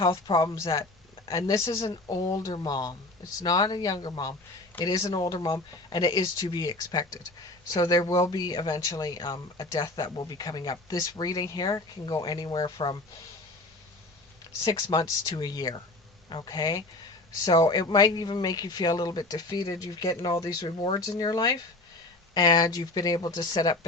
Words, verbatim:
health problems that, and this is an older mom. It's not a younger mom. It is an older mom, and it is to be expected. So there will be eventually um, a death that will be coming up. This reading here can go anywhere from six months to a year. Okay? So it might even make you feel a little bit defeated. You're getting all these rewards in your life, and you've been able to set up